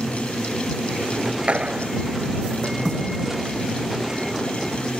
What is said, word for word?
(no speech)